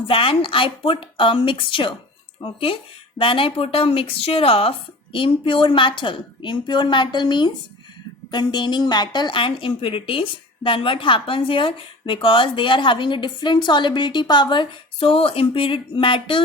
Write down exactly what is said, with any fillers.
when I put a mixture, okay, when I put a mixture of impure metal, impure metal means containing metal and impurities, then what happens here? Because they are having a different solubility power, so impure metal